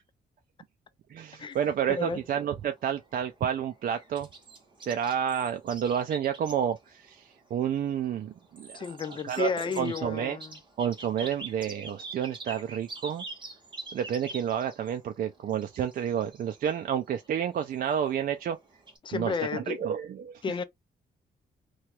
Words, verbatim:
Bueno, pero eso Pero, quizás no sea tal, tal cual un plato. Será cuando lo hacen ya como un, sin acá lo tendencia hacen ahí, consomé, un... consomé de, de ostión está rico. Depende de quién lo haga también, porque como el ostión, te digo, el ostión, aunque esté bien cocinado o bien hecho, no está Siempre tan rico. tiene